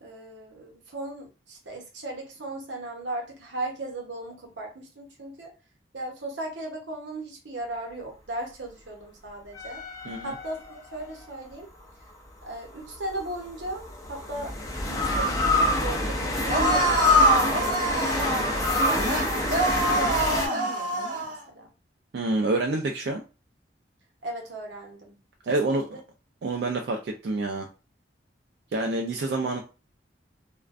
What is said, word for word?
Ee, son işte Eskişehir'deki son senemde artık herkese bağımı kopartmıştım. Çünkü ya sosyal kelebek olmanın hiçbir yararı yok. Ders çalışıyordum sadece. Hı hı. Hatta size şöyle söyleyeyim. Üç sene boyunca hatta Hmm, öğrendin peki şu an? Evet, öğrendim. Evet, onu Kesinlikle. onu ben de fark ettim ya. Yani lise zamanı